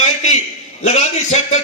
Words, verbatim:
लगा दी सेक्टर